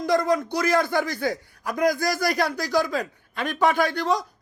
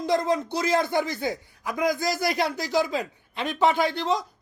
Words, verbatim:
Sundarban courier সার্ভিসে আপনারা যে যেখান থেকে করবেন আমি পাঠাই দিব।